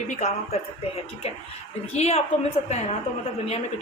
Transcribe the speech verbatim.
भी काम आप कर सकते हैं, ठीक है। ये आपको मिल सकता है ना, तो मतलब दुनिया में